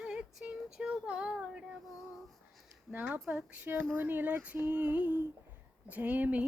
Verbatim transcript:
హెచ్చించువాడవు నా పక్షము నిలచి జయమే